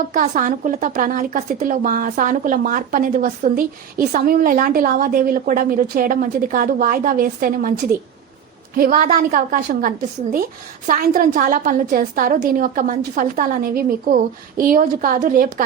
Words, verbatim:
యొక్క సానుకూలత ప్రణాళిక స్థితిలో మా సానుకూల మార్పు అనేది వస్తుంది. ఈ సమయంలో ఎలాంటి లావాదేవీలు కూడా మీరు చేయడం మంచిది కాదు, వాయిదా వేస్తేనే మంచిది. వివాదానికి అవకాశం కనిపిస్తుంది. సాయంత్రం చాలా పనులు చేస్తారు. దీని యొక్క మంచి ఫలితాలు అనేవి మీకు ఈ రోజు కాదు రేపు